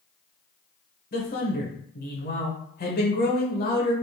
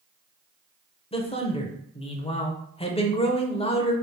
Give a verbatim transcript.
The thunder, meanwhile, had been growing louder